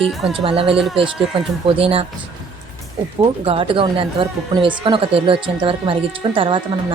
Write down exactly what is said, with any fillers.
కొంచెం అల్లం వెల్లుల్లి పేస్ట్, కొంచెం పుదీనా, ఉప్పు, ఘాటుగా ఉండేంతవరకు ఉప్పుని వేసుకొని ఒక తెరలు వచ్చేంత వరకు మరిగించుకొని తర్వాత మనం